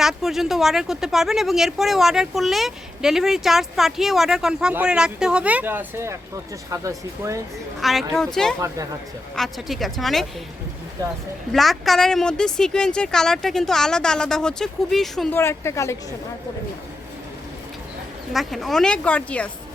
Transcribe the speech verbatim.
রাত পর্যন্ত অর্ডার করতে পারবেন এবং এরপরে অর্ডার করলে ডেলিভারি চার্জ পাঠিয়ে অর্ডার কনফার্ম করে রাখতে হবে। আছে একটা হচ্ছে সাদা সিকোয়েন্স আর একটা হচ্ছে অফার দেখাচ্ছে। আচ্ছা ঠিক আছে, মানে ব্ল্যাক কালারের মধ্যে সিকোয়েন্সের কালারটা কিন্তু আলাদা আলাদা হচ্ছে, খুবই সুন্দর একটা কালেকশন। আর করে নিন, দেখেন অনেক গর্জিয়াস।